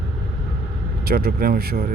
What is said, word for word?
চট্টগ্রাম শহরে